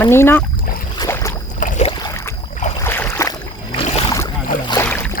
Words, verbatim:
วันนี้เนาะ